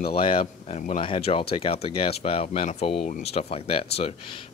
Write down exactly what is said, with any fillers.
in the lab, and when I had y'all take out the gas valve manifold and stuff like that. So